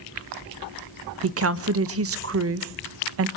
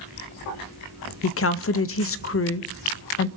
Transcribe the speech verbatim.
He comforted his crew and